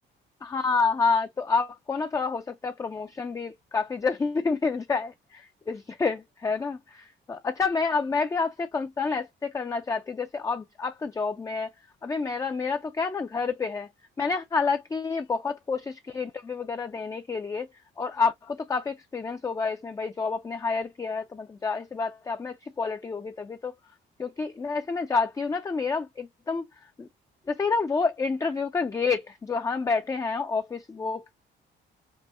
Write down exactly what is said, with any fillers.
हाँ हाँ, तो आपको ना थोड़ा हो सकता है प्रमोशन भी काफी जल्दी मिल जाए इससे, है ना। अच्छा, मैं अब मैं भी आपसे कंसर्न ऐसे करना चाहती हूँ, जैसे आप आप तो जॉब में है, अभी मेरा मेरा तो क्या है ना, घर पे है। मैंने हालांकि बहुत कोशिश की इंटरव्यू वगैरह देने के लिए, और आपको तो काफी एक्सपीरियंस होगा इसमें भाई, जॉब अपने हायर किया है तो मतलब जाहिर सी बात है आप में अच्छी क्वालिटी होगी तभी तो। क्योंकि मैं ऐसे में जाती हूँ ना तो मेरा एकदम जैसे ही ना वो इंटरव्यू का गेट जो हम बैठे हैं ऑफिस वो